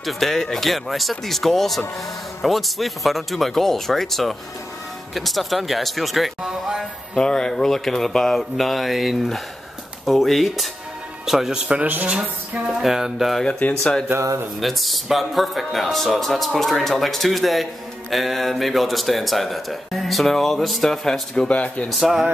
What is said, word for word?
Day again. When I set these goals, and I won't sleep if I don't do my goals, right? So getting stuff done, guys, feels great. All right, we're looking at about nine oh eight. So I just finished, and I uh, got the inside done, and it's about perfect now. So it's not supposed to rain until next Tuesday, and maybe I'll just stay inside that day. So now all this stuff has to go back inside.